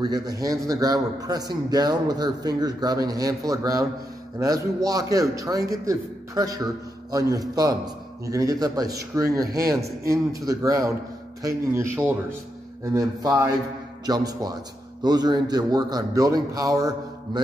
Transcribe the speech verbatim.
We get the hands on the ground, we're pressing down with our fingers, grabbing a handful of ground. And as we walk out, try and get the pressure on your thumbs. You're gonna get that by screwing your hands into the ground, tightening your shoulders. And then five jump squats. Those are in to work on building power,